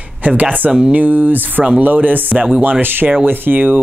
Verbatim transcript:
have got some news from Lotus that we want to share with you.